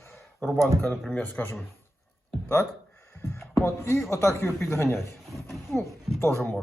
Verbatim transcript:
рубанка, наприклад, скажімо, так? От, і отак його підганяти. Ну, теж можна.